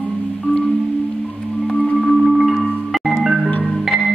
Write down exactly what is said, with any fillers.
(no speech)